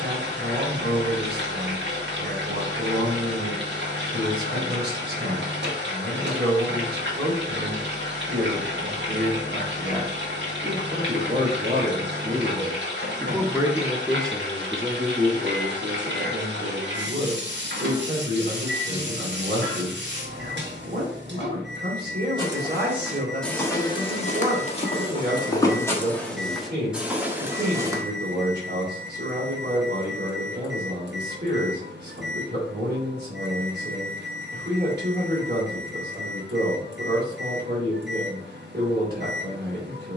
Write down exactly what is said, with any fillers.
One always one. Like the one who is almost smart. And then you go open here, here, like that. If you large water, it's beautiful. Before breaking the facing, because you do it where it's just an angle of wood, it would tend to be understood on the left is. What? What comes here with his eyes sealed? That's what we're looking for. We have to do the routine. The queen entered the large house, surrounded by a bodyguard of Amazons with spears. Spider kept moaning and smiling, saying, "If we had two hundred guns with us, I would go, but our small party of men, they will attack by night and kill